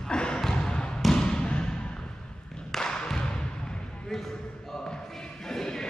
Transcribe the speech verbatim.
Please. Uh,